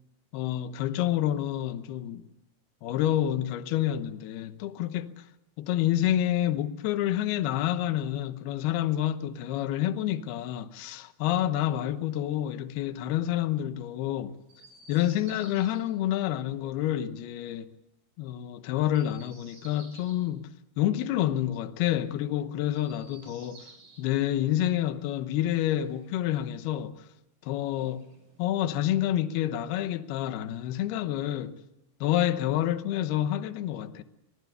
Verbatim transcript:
어, 결정으로는 좀 어려운 결정이었는데 또 그렇게 어떤 인생의 목표를 향해 나아가는 그런 사람과 또 대화를 해보니까 아, 나 말고도 이렇게 다른 사람들도 이런 생각을 하는구나라는 거를 이제 어, 대화를 나눠보니까 좀 용기를 얻는 것 같아. 그리고 그래서 나도 더 내 인생의 어떤 미래의 목표를 향해서 더 어, 자신감 있게 나가야겠다라는 생각을 너와의 대화를 통해서 하게 된 것 같아.